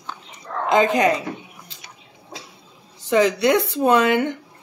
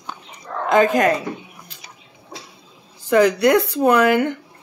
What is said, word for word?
Okay. So this one